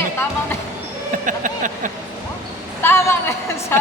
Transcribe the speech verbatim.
Tama na. Tama na.